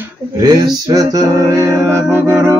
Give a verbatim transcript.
Пресвятая Богородица,